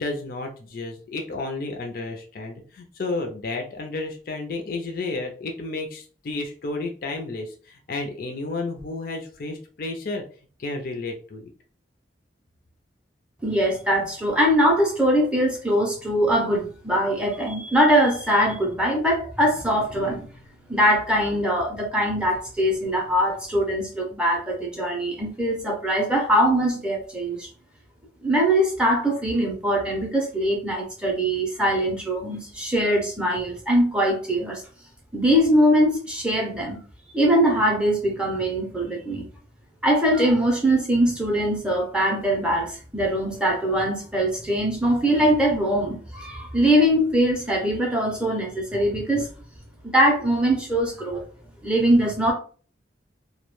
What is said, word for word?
does not judge, it only understands. So that understanding is rare. It makes the story timeless, and anyone who has faced pressure can relate to it. Yes, that's true. And now the story feels close to a goodbye at the end. Not a sad goodbye, but a soft one. That kind, uh, the kind that stays in the heart. Students look back at the journey and feel surprised by how much they have changed. Memories start to feel important because late night study, silent rooms, shared smiles, and quiet tears. These moments shape them. Even the hard days become meaningful with me. I felt emotional seeing students uh, pack their bags. The rooms that once felt strange now feel like their home. Leaving feels heavy but also necessary because that moment shows growth. Leaving does not